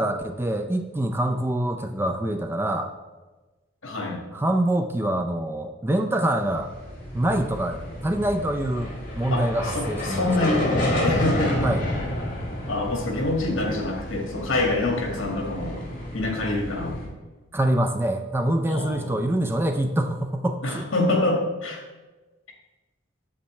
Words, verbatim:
開けて、一気に観光客が増えたから、はい、繁忙期はあのレンタカーがないとか足りないという問題が発生しています。はい。あ、もうそれ日本人だけじゃなくて、その海外のお客さんとかもみんな借りるから。借りますね。多分運転する人いるんでしょうね、きっと。